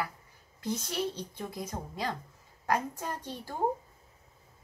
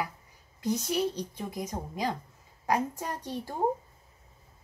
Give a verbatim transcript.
빛이 이쪽에서 오면 반짝이도